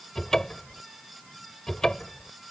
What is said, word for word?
(no speech)